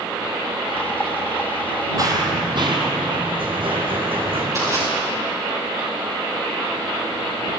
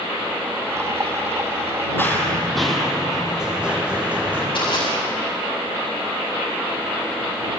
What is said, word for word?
(no speech)